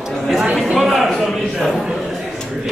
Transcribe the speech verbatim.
Et c'est